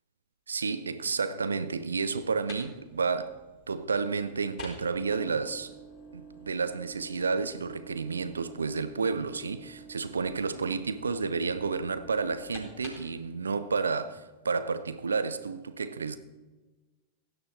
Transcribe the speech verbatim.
Sí, exactamente. Y eso para mí va totalmente en contravía de las, de las necesidades y los requerimientos pues del pueblo, ¿sí? Se supone que los políticos deberían gobernar para la gente y no para, para particulares. ¿Tú, tú qué crees?